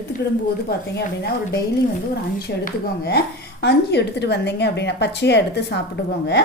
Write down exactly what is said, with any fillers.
எடுத்துக்கிடும்போது பார்த்தீங்க அப்படின்னா ஒரு டெய்லி வந்து ஒரு அஞ்சு எடுத்துக்கோங்க. அஞ்சு எடுத்துகிட்டு வந்தீங்க அப்படின்னா பச்சையாக எடுத்து சாப்பிட்டுக்கோங்க.